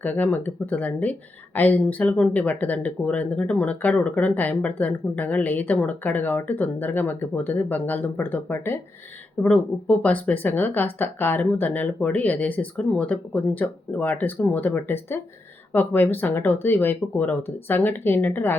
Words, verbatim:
చక్కగా మగ్గిపోతుందండి. ఐదు నిమిషాలకు ఉంటే పట్టదండి కూర, ఎందుకంటే మునక్కాడ ఉడకడం టైం పడుతుంది అనుకుంటాం కానీ లేత మునక్కాడ కాబట్టి తొందరగా మగ్గిపోతుంది బంగాళదుంపటితో పాటే. ఇప్పుడు ఉప్పు పసుపు వేసాం కదా, కాస్త కారము ధనియాల పొడి అది వేసేసుకొని మూత కొంచెం వాటర్ వేసుకొని మూత పెట్టేస్తే ఒకవైపు సంగటి అవుతుంది, ఈ వైపు కూర అవుతుంది. సంగటికి ఏంటంటే